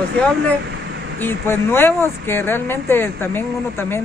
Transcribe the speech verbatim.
negociable y pues nuevos que realmente también uno también